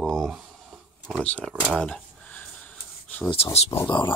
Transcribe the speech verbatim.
Whoa, what is that, rod? So that's all spelled out.